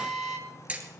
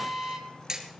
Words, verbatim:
(no speech)